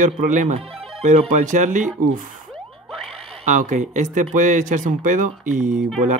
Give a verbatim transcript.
problema. Pero para el Charlie, uff. Ah, ok. Este puede echarse un pedo y volar.